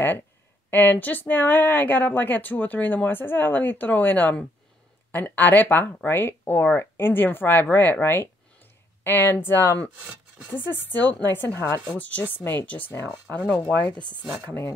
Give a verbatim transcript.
And just now, I got up like at two or three in the morning. I said, oh, let me throw in um an arepa, right? Or Indian fried bread, right? And um, this is still nice and hot. It was just made just now. I don't know why this is not coming in